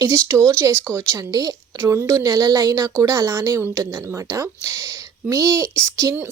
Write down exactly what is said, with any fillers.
ఇది స్టోర్ చేసుకోవచ్చండి. రెండు నెలలైనా కూడా అలానే ఉంటుందన్నమాట. మీ స్కిన్